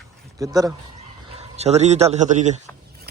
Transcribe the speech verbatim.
ਕਿੱਧਰ ਛਤਰੀ ਦੀ ਚੱਲ ਛਤਰੀ ਦੇ